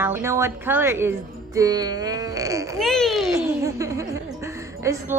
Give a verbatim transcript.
You know what color is this? Green! It's